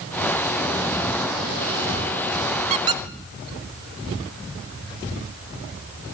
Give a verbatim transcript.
(no speech)